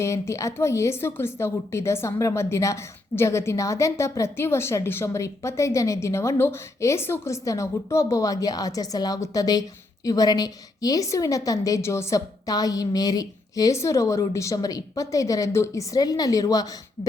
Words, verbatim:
ಜಯಂತಿ ಅಥವಾ ಯೇಸು ಕ್ರಿಸ್ತ ಹುಟ್ಟಿದ ಸಂಭ್ರಮ ದಿನ. ಜಗತ್ತಿನಾದ್ಯಂತ ಪ್ರತಿ ವರ್ಷ ಡಿಸೆಂಬರ್ ಇಪ್ಪತ್ತೈದನೇ ದಿನವನ್ನು ಯೇಸು ಕ್ರಿಸ್ತನ ಹುಟ್ಟುಹಬ್ಬವಾಗಿ ಆಚರಿಸಲಾಗುತ್ತದೆ. ವಿವರಣೆ: ಯೇಸುವಿನ ತಂದೆ ಜೋಸೆಫ್, ತಾಯಿ ಮೇರಿ. ಯೇಸುರವರು ಡಿಸೆಂಬರ್ ಇಪ್ಪತ್ತೈದರಂದು ಇಸ್ರೇಲ್ನಲ್ಲಿರುವ